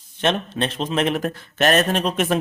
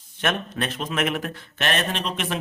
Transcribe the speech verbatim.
चलो next question देख लेते हैं। कह रहे थे इथेनिक ग्रुप की